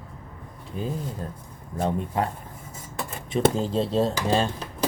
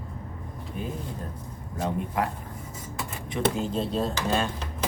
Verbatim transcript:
เอ๊ะเรามีพระชุดนี้เยอะๆนะ